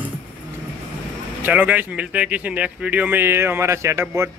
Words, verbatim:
चलो गाइस, मिलते हैं किसी नेक्स्ट वीडियो में। ये हमारा सेटअप बहुत